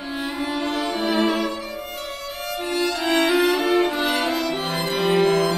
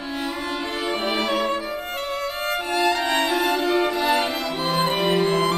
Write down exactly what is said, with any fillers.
(no speech)